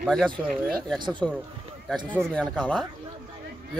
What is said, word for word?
Bajaj XL showroom XL showroom వెనకాల